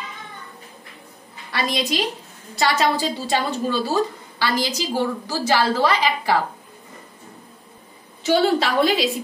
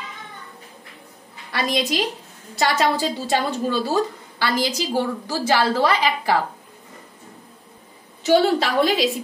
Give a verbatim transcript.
আর নিয়েছি চা চামচের দু চামচ গুঁড়ো দুধ, আর নিয়েছি গরুর দুধ জাল দেওয়া এক কাপ। চলুন তাহলে রেসিপি